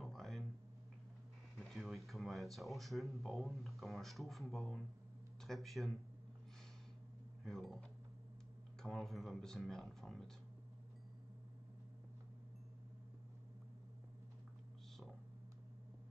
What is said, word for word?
noch ein. Mit Diorit können wir jetzt auch schön bauen. Da kann man Stufen bauen, Treppchen. Ja, kann man auf jeden Fall ein bisschen mehr anfangen mit. So,